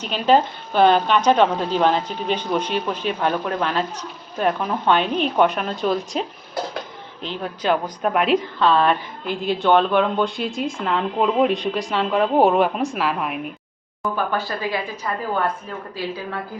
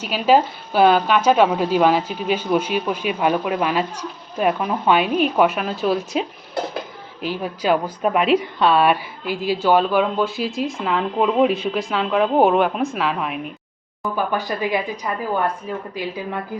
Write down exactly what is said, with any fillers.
চিকেনটা কাঁচা টমেটো দিয়ে বানাচ্ছি, একটু বেশ কষিয়ে কষিয়ে ভালো করে বানাচ্ছি। তো এখনও হয়নি, কষানো চলছে। এই হচ্ছে অবস্থা বাড়ির। আর এইদিকে জল গরম বসিয়েছি, স্নান করব, রিশুকে স্নান করাবো, ওরও এখনও স্নান হয়নি। ও পাপার সাথে গেছে ছাদে, ও আসলে ওকে তেল টেল মাখিয়ে